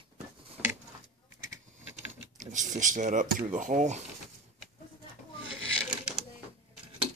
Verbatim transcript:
Just fish that up through the hole.